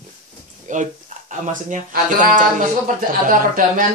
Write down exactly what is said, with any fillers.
oh, maksudnya antara maksudnya perda, antara perdamaian